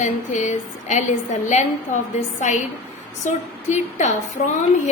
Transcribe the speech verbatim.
length is, L is the length of this side. So theta from here